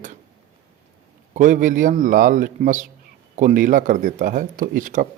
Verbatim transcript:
कोई विलयन लाल लिटमस को नीला कर देता है तो इसका